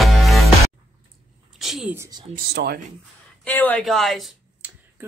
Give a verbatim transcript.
Jesus, I'm starving. Anyway, guys.